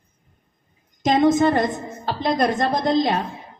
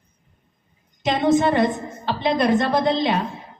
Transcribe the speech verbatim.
त्यानुसारच आपल्या गरजा बदलल्या